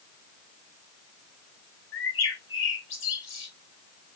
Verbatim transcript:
(no speech)